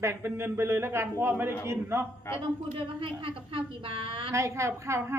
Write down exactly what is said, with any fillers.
แบ่งเป็นเงินไปเลยแล้วกันเพราะว่าไม่ได้กินเนาะก็ต้องพูดด้วยว่าให้ค่ากับข้าวกี่บาทให้ค่ากับข้าว